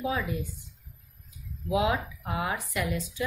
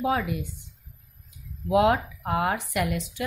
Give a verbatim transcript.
bodies. What are celestial